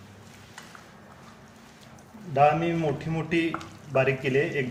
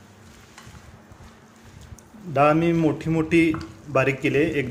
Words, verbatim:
डाळ मी मोठी मोठी बारीक केली आहे.